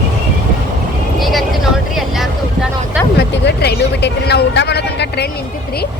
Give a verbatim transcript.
ಈಗಂತೂ ನೋಡ್ರಿ ಎಲ್ಲಾರ್ದು ಊಟ ಅಂತ ಮತ್ತೀಗ ಟ್ರೈನು ಬಿಟ್ಟೈತ್ರಿ. ನಾವು ಊಟ ಮಾಡೋ ತನಕ ಟ್ರೈನ್ ನಿಂತಿತ್ರಿ.